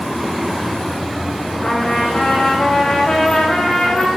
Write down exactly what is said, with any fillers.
(no speech)